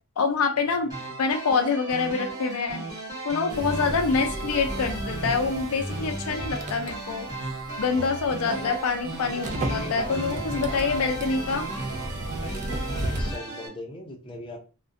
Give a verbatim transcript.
और वहाँ पे ना मैंने पौधे वगैरह भी रखे हुए हैं, तो ना वो बहुत ज्यादा मेस क्रिएट कर देता है, वो बेसिकली अच्छा नहीं लगता मेरे को, गंदा सा हो जाता है, पानी पानी हो जाता है। तो मेरे को कुछ बताइए बैल्कनी का। सेंड कर देंगे जितने भी आप